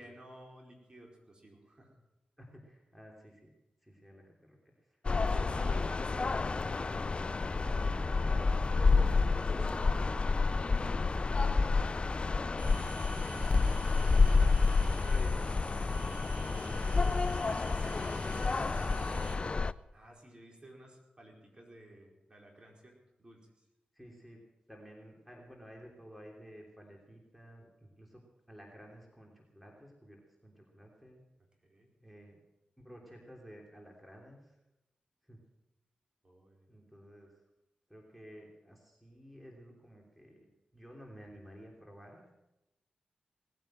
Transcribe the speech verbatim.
Lleno líquido explosivo. Ah, sí, sí, sí, sí, a la que te refieres. Ah, sí, yo he visto unas paleticas de, de alacrán, ¿cierto? Dulces. Sí, sí, también, hay- bueno, hay de todo, hay de paletita, incluso alacranes con chocolates, cubiertos con chocolate, Ok. eh, brochetas de alacranes. Oye. Entonces, creo que así es lo como que yo no me animaría a probar,